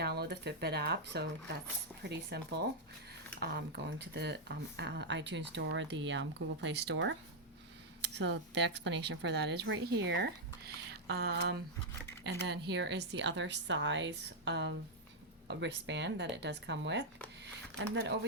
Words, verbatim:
download the Fitbit app, so that's pretty simple. Um, going to the um, uh, iTunes Store, the um, Google Play Store. So the explanation for that is right here. Um, and then here is the other size of a wristband that it does come with. And then over